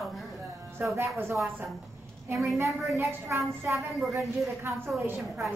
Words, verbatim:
So that was awesome. And remember, next round seven, we're going to do the consolation prize.